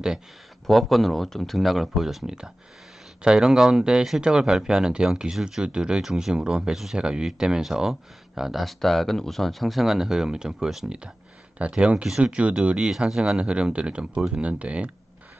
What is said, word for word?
보합권으로 좀 등락을 보여줬습니다. 자, 이런 가운데 실적을 발표하는 대형 기술주들을 중심으로 매수세가 유입되면서 자, 나스닥은 우선 상승하는 흐름을 좀 보였습니다. 자, 대형 기술주들이 상승하는 흐름들을 좀 보여줬는데